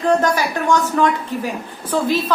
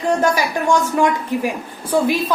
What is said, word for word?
the factor was not given. So we